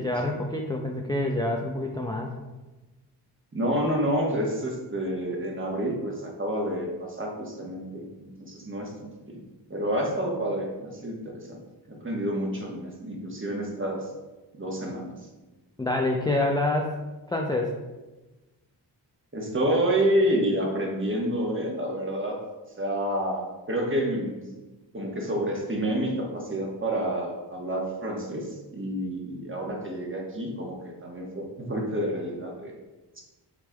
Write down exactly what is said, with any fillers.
Ya hace poquito, pensé que ya hace un poquito más. No, no, no, es este, en abril, pues acaba de pasar justamente, entonces no es tan poquito. Pero ha estado padre, ha sido interesante. He aprendido mucho, en es- inclusive en estas dos semanas. Dale, ¿y qué hablas francés? Estoy aprendiendo, eh, la verdad. O sea, creo que como que sobreestimé mi capacidad para hablar francés y ahora que llegué aquí, como que también fue fuerte de realidad.